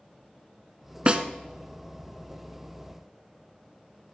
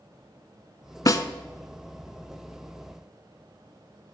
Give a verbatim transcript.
(no speech)